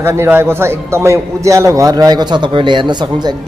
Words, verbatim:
गर्ने रहेको छ एकदमै उज्यालो घर रहेको छ तपाईले हेर्न सक्नुहुन्छ